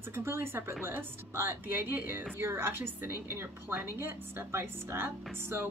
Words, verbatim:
It's a completely separate list, but the idea is you're actually sitting and you're planning it step by step. So